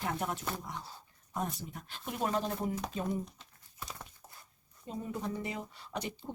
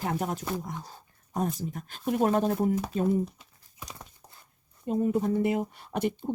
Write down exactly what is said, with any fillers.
옆에 앉아가지고 아우 화가 났습니다. 그리고 얼마 전에 본 영웅 영웅도 봤는데요. 아직